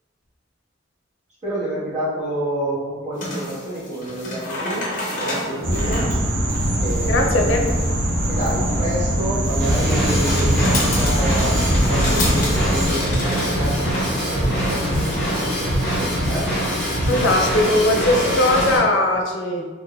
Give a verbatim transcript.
Spero di avervi dato un po' di informazioni in quello che abbiamo detto. Grazie a te. E dai, presto, fantastico, qualsiasi cosa ci